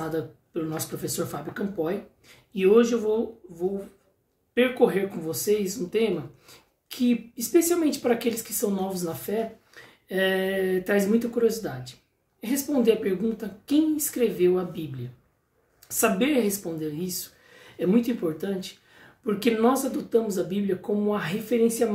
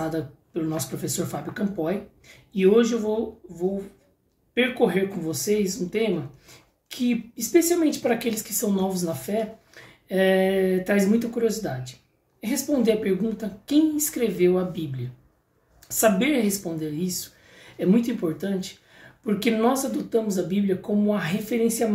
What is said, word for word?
pelo nosso professor Fábio Campoy, e hoje eu vou, vou percorrer com vocês um tema que, especialmente para aqueles que são novos na fé, é, traz muita curiosidade. É responder a pergunta: quem escreveu a Bíblia? Saber responder isso é muito importante, porque nós adotamos a Bíblia como a referência